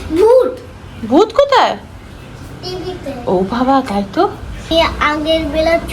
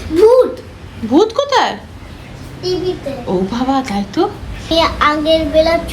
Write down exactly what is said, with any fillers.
ভূত ভূত কোথায়? টিভিতে। ও বাবা, তাই তো। আগের বেলা